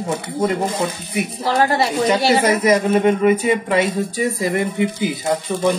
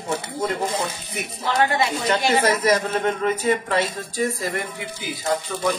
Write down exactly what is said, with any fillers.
চুয়াল্লিশ এবং চুয়াল্লিশ চারটে সাইজে অ্যাভেলেবেল রয়েছে। প্রাইস হচ্ছে সেভেন ফিফটি সাতশো